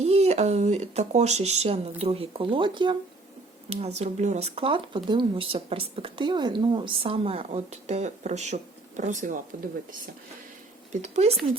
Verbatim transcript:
І е, також ще на другій колоді зроблю розклад, подивимося перспективи, ну, саме от те, про що просила подивитися підписниця.